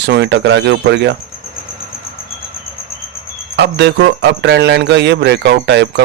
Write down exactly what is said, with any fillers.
सुई टकरा के ऊपर गया। अब देखो अब ट्रेंड लाइन का ये ब्रेकआउट टाइप का